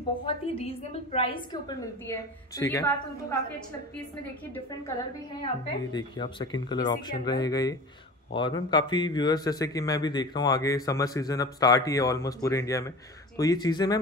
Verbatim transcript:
बहुत ही reasonable price के ऊपर मिलती है, तो ये बात उनको काफी अच्छी लगती है। इसमें देखिए डिफरेंट कलर भी है यहाँ पे, ये देखिए आप सेकंड कलर ऑप्शन रहेगा ये। और मैम काफी व्यूअर्स जैसे कि मैं भी देख रहा हूँ आगे समर सीजन अब स्टार्ट ही है ऑलमोस्ट पूरे इंडिया में, तो ये चीजें मैम